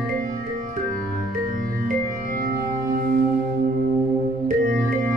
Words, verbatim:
(no speech)